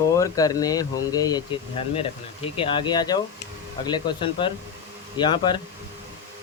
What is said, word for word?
और करने होंगे, ये चीज़ ध्यान में रखना, ठीक है। आगे आ जाओ अगले क्वेश्चन पर। यहाँ पर